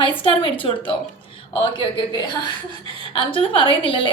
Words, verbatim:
Five star മേടിച്ചു കൊടുത്തോ? Okay okay okay. അനച്ചത് പറയുന്നില്ലല്ലേ?